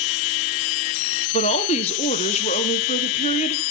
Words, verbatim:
But all these orders were only for the period